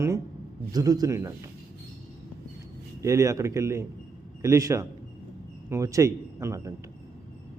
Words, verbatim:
దున్నుతునిండంట. ఏలి అక్కడికి వెళ్ళి ఎలీషా నువ్వు వచ్చేయి అన్నాడంట.